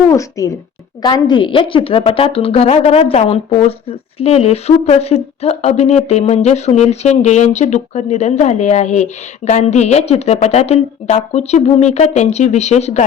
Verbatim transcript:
पोहोचतील. गांधी या चित्रपटातून घराघरात जाऊन पोहोचलेले सुप्रसिद्ध अभिनेते म्हणजे सुनील शेंडे यांचे दुःखद निधन झाले आहे. गांधी या चित्रपटातील डाकूची भूमिका त्यांची विशेष